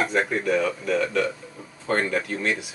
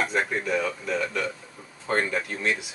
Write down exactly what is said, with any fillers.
exactly the, the, the point that you made is